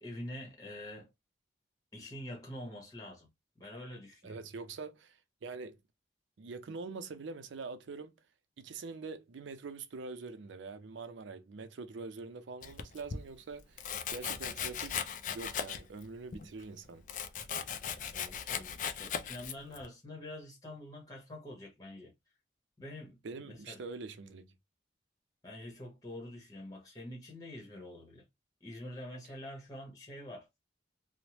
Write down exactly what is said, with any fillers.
evine e, işin yakın olması lazım. Ben öyle düşünüyorum. Evet, yoksa yani yakın olmasa bile mesela atıyorum ikisinin de bir metrobüs durağı üzerinde veya bir Marmaray, bir metro durağı üzerinde falan olması lazım. Yoksa gerçekten trafik yok yani. Ömrünü bitirir insan. Evet, planların arasında biraz İstanbul'dan kaçmak olacak bence. Benim Benim işte mesela öyle şimdilik. bence çok doğru düşünüyorum. Bak senin için de İzmir olabilir. İzmir'de mesela şu an şey var.